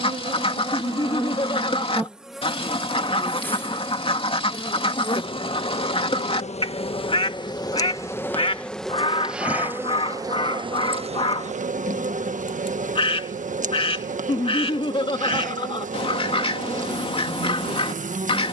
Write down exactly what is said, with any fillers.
(no speech)